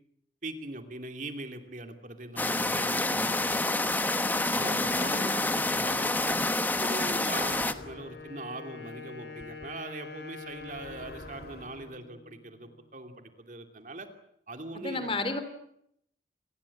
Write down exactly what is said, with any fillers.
Speaking அப்படின்னா email எப்படி அனுப்புறது? இந்த மேல ஒரு சின்ன ஆர்வம் அதிகம் அப்படிங்கிறனால, அது எப்பவுமே சைட்ல அது சார்ந்த நாளிதழ்கள் படிக்கிறது, புத்தகம் படிப்பது இருந்தனால, அது அது ஒண்ணு நம்ம அறிவ